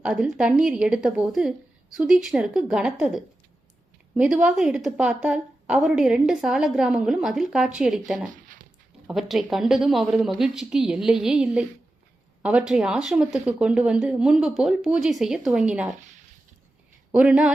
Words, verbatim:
அதில் தண்ணீர் எடுத்தபோது சுதீக்ஷ்ணருக்கு கனத்தது. மெதுவாக எடுத்து பார்த்தால் அவருடைய ரெண்டு சால கிராமங்களும் அதில் காட்சியளித்தன. அவற்றை கண்டதும் அவரது மகிழ்ச்சிக்கு எல்லையே இல்லை. அவற்றை ஆசிரமத்துக்கு கொண்டு வந்து முன்பு போல் பூஜை செய்ய துவங்கினார். ஒரு நாள்